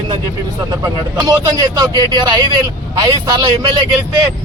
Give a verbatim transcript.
చెప్పి సందర్భంగా మోసం చేస్తావు కేటీఆర్. ఐదేళ్ళు ఐదు సార్లు ఎమ్మెల్యే గెలిస్తే